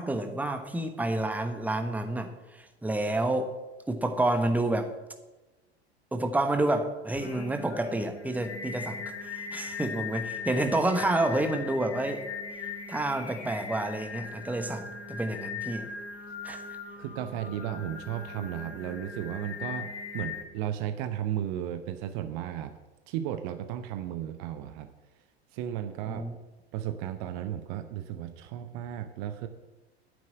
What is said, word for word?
เกิดว่าพี่ไปร้านร้านนั้นน่ะแล้วอุปกรณ์มันดูแบบอุปกรณ์มันดูแบบเฮ้ยมันไม่ปกติอ่ะพี่จะพี่จะสั่งงงไหมเห็นเห็นโต๊ะข้างๆแล้วแบบเฮ้ยมันดูแบบเฮ้ยถ้ามันแปลกๆว่ะอะไรอย่างเงี้ยก็เลยสั่งจะเป็นอย่างนั้นพี่คือกาแฟดิบอะผมชอบทำนะครับแล้วรู้สึกว่ามันก็เหมือนเราใช้การทำมือเป็นสัดส่วนมากอะที่บดเราก็ต้องทำมือเอาอะครับซึ่งมันก็ประสบการณ์ตอนนั้นผมก็รู้สึกว่าชอบมากแล้วคือ